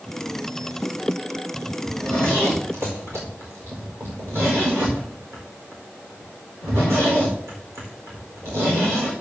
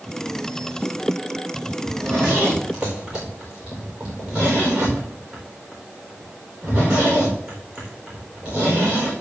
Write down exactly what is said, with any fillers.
(no speech)